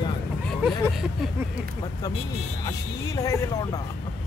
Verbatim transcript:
बदतमीज अश्लील है ये लौंडा।